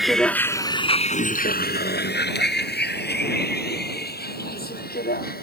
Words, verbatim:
Siktir. Siktir.